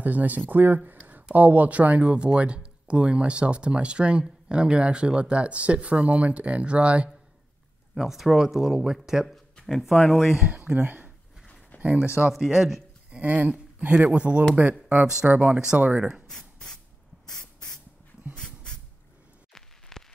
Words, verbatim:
is nice and clear, all while trying to avoid gluing myself to my string. And I'm going to actually let that sit for a moment and dry. And I'll throw out the little wick tip. And finally, I'm going to hang this off the edge and hit it with a little bit of Starbond Accelerator.